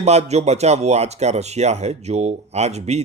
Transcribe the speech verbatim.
बाद जो बचा वो आज का रशिया है, जो आज भी